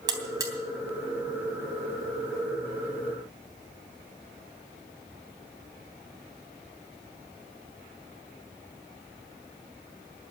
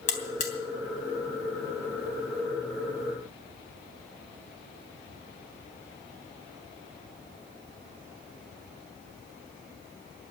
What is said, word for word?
(no speech)